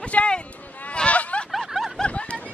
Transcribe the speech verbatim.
Shane!